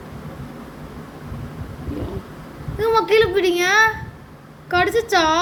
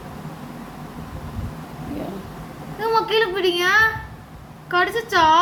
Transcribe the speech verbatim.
கீழே பிடிங்க. கடிச்சிச்சா?